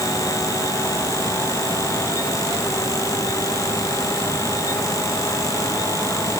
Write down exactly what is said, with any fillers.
(no speech)